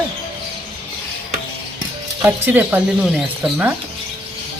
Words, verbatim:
పచ్చిదే పల్లి నూనె వేస్తున్నా.